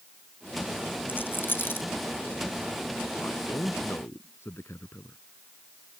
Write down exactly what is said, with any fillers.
"I don't know," said the Caterpillar.